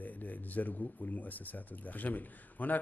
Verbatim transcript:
لزرقو والمؤسسات الداخلية. جميل. هناك